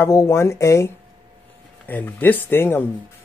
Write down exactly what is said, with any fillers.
five oh one A, and this thing I'm